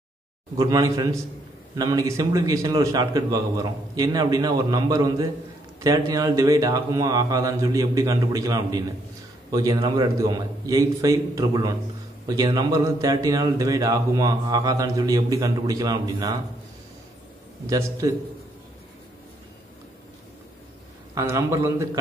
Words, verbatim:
Good morning friends. நம்ம இன்னைக்கு சிம்பிளிஃபிகேஷன்ல ஒரு ஷார்ட்கட் பார்க்க போறோம். என்ன அப்படினா ஒரு நம்பர் வந்து thirteen ஆல் டிவைட் ஆகுமா ஆகாதான்னு சொல்லி எப்படி கண்டுபிடிக்கலாம் அப்படினு. ஓகே இந்த நம்பர் எடுத்துக்கோங்க eight five one one one. Okay இந்த நம்பர் வந்து thirteen ஆல் டிவைட் ஆகுமா ஆகாதான்னு சொல்லி எப்படி கண்டுபிடிக்கலாம் அப்படினா ஜஸ்ட் அந்த நம்பர்ல வந்து